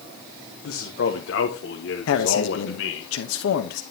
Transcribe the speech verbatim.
This is probably doubtful, yet it is all one to me. Transformed